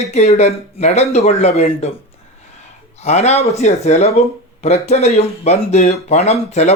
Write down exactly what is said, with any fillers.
எச்சரிக்கையுடன் நடந்து கொள்ள வேண்டும். அனாவசிய செலவும் பிரச்சனையும் வந்து பணம் செலவு